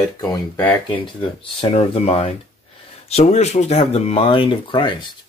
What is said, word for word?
going back into the center of the mind. So we were supposed to have the mind of Christ.